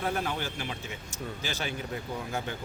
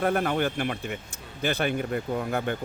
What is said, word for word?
ಅದೆಲ್ಲ ನಾವು ಯೋಚನೆ ಮಾಡ್ತೀವಿ. ದೇಶ ಹಿಂಗಿರಬೇಕು, ಹಂಗಾಗಬೇಕು.